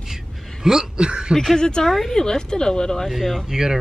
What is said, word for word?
Because it's already lifted a little, I yeah, feel. You, you gotta